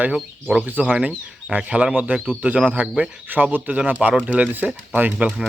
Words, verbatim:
যাই হোক বড় কিছু হয় নাই, খেলার মধ্যে একটু উত্তেজনা থাকবে, সব উত্তেজনা পারদ ঢেলে দিছে তামিম ইকবাল খানের